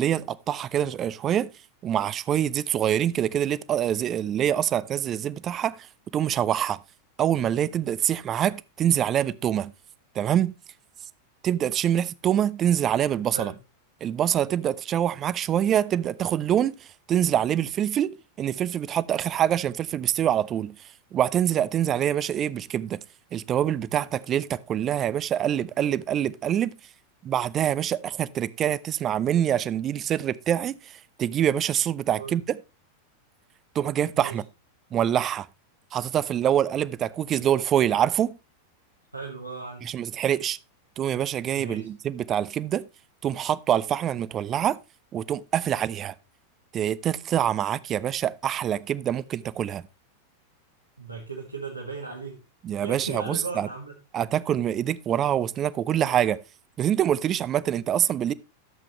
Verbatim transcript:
اللي هي تقطعها كده شويه، ومع شويه زيت صغيرين كده كده، اللي هي تق- زي- اللي هي اصلا هتنزل الزيت بتاعها، وتقوم مشوحها. اول ما اللي هي تبدا تسيح معاك، تنزل عليها بالتومه. تمام. تبدا تشم ريحه التومه، تنزل عليها بالبصله. البصله تبدا تتشوح معاك شويه، تبدا تاخد لون. تنزل عليه بالفلفل، ان الفلفل بيتحط اخر حاجه عشان الفلفل بيستوي على طول. وبعدين تنزل تنزل عليه يا باشا ايه بالكبده. التوابل بتاعتك ليلتك كلها يا باشا، قلب قلب قلب قلب. بعدها يا باشا اخر تركايه تسمع مني، عشان دي السر بتاعي. تجيب يا باشا الصوص بتاع الكبده. تقوم جايب فحمه، مولعها. حاططها في الاول قالب بتاع كوكيز اللي هو الفويل، عارفه؟ حلو، اه عشان عارف. ما تتحرقش. تقوم يا باشا جايب ماشي. الزيت بتاع الكبده. تقوم حاطه على الفحمه المتولعه، وتقوم قافل عليها. ت- تطلع معاك يا باشا احلى كبده ممكن تاكلها. ده كده كده ده باين عليه. يا ده باشا باين عليه بص، جرب هت- عامة. هتاكل من ايديك وراها واسنانك وكل حاجه. بس انت ما قلتليش عامه، انت اصلا بالليل